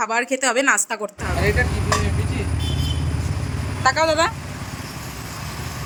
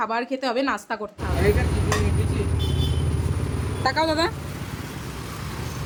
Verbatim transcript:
খাবার খেতে হবে, নাস্তা করতে হবে। তাকাও দাদা।